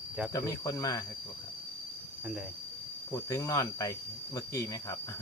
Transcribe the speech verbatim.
จะมีคนมาครับอันใดพูดถึงนอนไปเมื่อกี้ไหมครับ